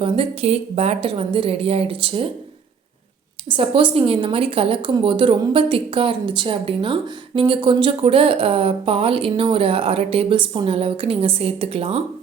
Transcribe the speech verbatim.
இப்போ வந்து cake batter வந்து ரெடி ஆகிடுச்சு. சப்போஸ் நீங்கள் இந்த மாதிரி கலக்கும்போது ரொம்ப திக்காக இருந்துச்சு அப்படின்னா நீங்கள் கொஞ்சம் கூட பால் இன்னும் ஒரு அரை டேபிள் ஸ்பூன் அளவுக்கு நீங்கள் சேர்த்துக்கலாம்.